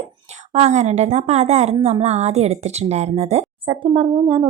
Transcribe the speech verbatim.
വാങ്ങാനുണ്ടായിരുന്നു. അപ്പോൾ അതായിരുന്നു നമ്മൾ ആദ്യം എടുത്തിട്ടുണ്ടായിരുന്നത്. സത്യം പറഞ്ഞാൽ ഞാൻ